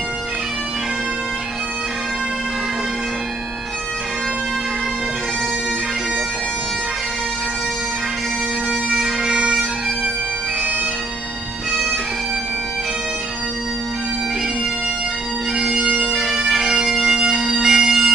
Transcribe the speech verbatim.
(no speech)